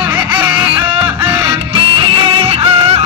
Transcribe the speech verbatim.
(no speech)